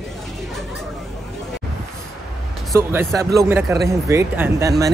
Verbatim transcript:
so guys सब लोग मेरा कर रहे हैं वेट एंड देन मैंने